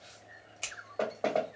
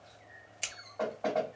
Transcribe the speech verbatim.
(no speech)